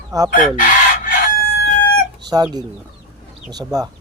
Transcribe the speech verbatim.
apple, saging, nasaba.